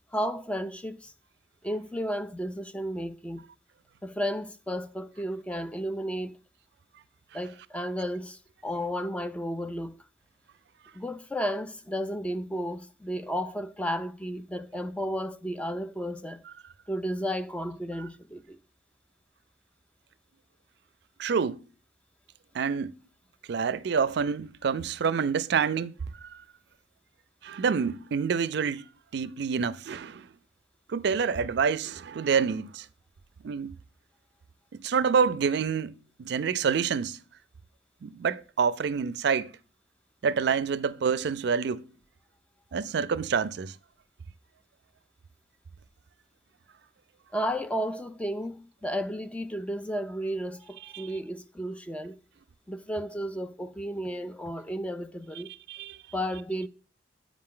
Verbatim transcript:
How friendships influence decision making. A friend's perspective can illuminate like angles or one might overlook. Good friends doesn't impose, they offer clarity that empowers the other person to decide confidentially. True, and clarity often comes from understanding the individual deeply enough to tailor advice to their needs. I mean, it's not about giving generic solutions, but offering insight that aligns with the person's value and circumstances. I also think the ability to disagree respectfully is crucial. Differences of opinion are inevitable, but they